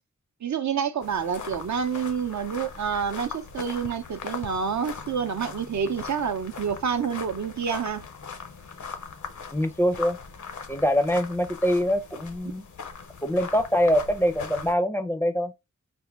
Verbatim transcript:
Ví dụ như nãy cậu bảo là kiểu Man Man à, Manchester United ấy, nó xưa nó mạnh như thế thì chắc là nhiều fan hơn đội bên kia ha. Ừ, chưa chưa hiện tại là Man Man City nó cũng cũng lên top tay rồi, cách đây còn tầm ba bốn năm gần đây thôi.